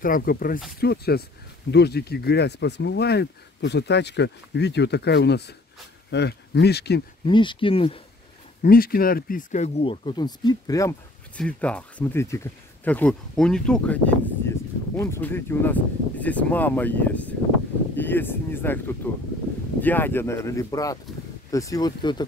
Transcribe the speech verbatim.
Травка прорастет, сейчас дождики грязь посмывает, потому что тачка, видите, вот такая у нас э, Мишкин, Мишкин, Мишкина альпийская горка. Вот он спит прям в цветах. Смотрите, как, какой. Он не только один здесь, он, смотрите, у нас здесь мама есть. И есть, не знаю кто-то, дядя, наверное, или брат. То есть и вот, вот